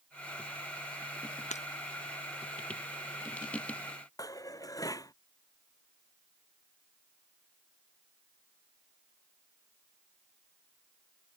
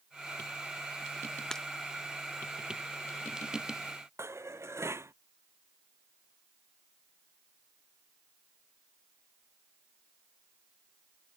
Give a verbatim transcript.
(no speech)